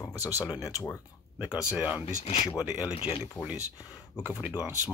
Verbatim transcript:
from Voice of Salone Network. Like I say, um, this issue about the L G and the police looking for the door and small.